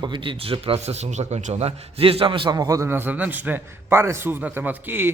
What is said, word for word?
powiedzieć, że prace są zakończone. Zjeżdżamy samochodem na zewnętrzny. Parę słów na temat kij.